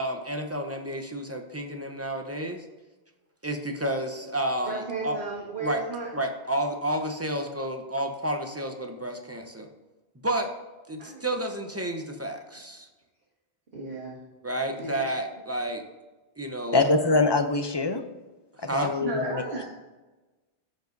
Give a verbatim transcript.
um, N F L and N B A shoes have pink in them nowadays is because um, breast cancer all, right, month. right. All all the sales go, all part of the sales go to breast cancer, but it still doesn't change the facts. Yeah. Right. That like you know. That this is an ugly shoe. Huh? No.